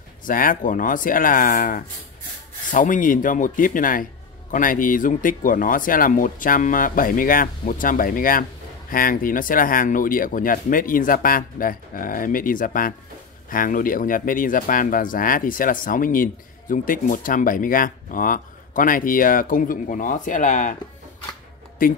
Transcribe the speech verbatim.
Giá của nó sẽ là sáu mươi nghìn cho một kíp như này. Con này thì dung tích của nó sẽ là một trăm bảy mươi gam, một trăm bảy mươi gam. Hàng thì nó sẽ là hàng nội địa của Nhật, made in Japan. Đây, đấy, made in Japan. Hàng nội địa của Nhật, made in Japan, và giá thì sẽ là sáu mươi nghìn, dung tích một trăm bảy mươi gam. Đó. Con này thì công dụng của nó sẽ là tinh